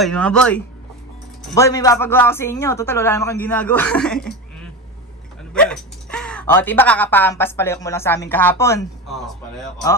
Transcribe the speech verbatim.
Boy, mga boy. Boy, may papagawa ko sa inyo. Total, wala naman kang ginagawa. mm. Ano ba yan? O, diba kakapaampas palayok mo lang sa amin kahapon? Oo. Oh.